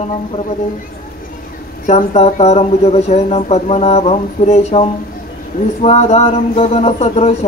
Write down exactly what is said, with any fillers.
प्रपदे शांताकारं भुजगशयनं पद्मनाभं सुरेशं विश्वाधारं गगनसदृशं